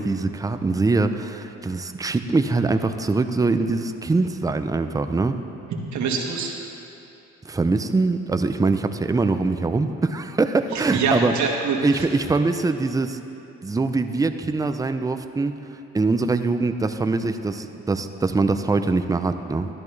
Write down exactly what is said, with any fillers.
diese Karten sehe, das schickt mich halt einfach zurück so in dieses Kindsein einfach, ne? Vermisst du es? Vermissen? Also ich meine, ich habe es ja immer noch um mich herum. Ja, aber ich, ich vermisse dieses, so wie wir Kinder sein durften in unserer Jugend, das vermisse ich, dass, dass, dass man das heute nicht mehr hat, ne?